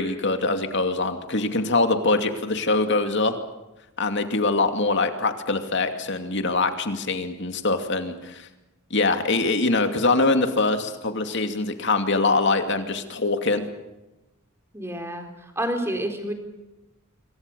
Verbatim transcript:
really good as it goes on, because you can tell the budget for the show goes up and they do a lot more like practical effects and, you know, action scenes and stuff. And yeah, it, it, you know, because I know in the first couple of seasons it can be a lot of like them just talking. Yeah, honestly, if you would